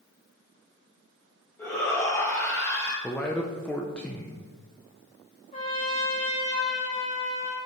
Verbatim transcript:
The light of fourteen.